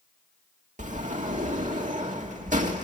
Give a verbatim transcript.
(no speech)